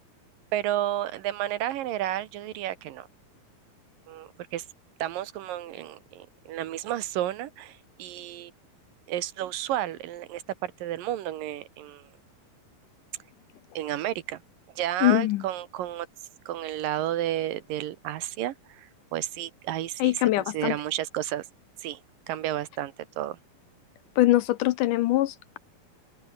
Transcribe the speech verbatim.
pero de manera general yo diría que no. Mm, porque estamos como en, en- en- en la misma zona y es lo usual en, en esta parte del mundo, en, eh, en- en América. Ya Mm, con, con, ots- con el lado de, del Asia, pues sí, ahí sí ahí se cambia consideran bastante. muchas cosas, sí, cambia bastante todo. Pues nosotros tenemos